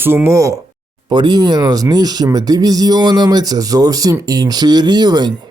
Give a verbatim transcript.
Сумо. Порівняно з нижчими дивізіонами це зовсім інший рівень.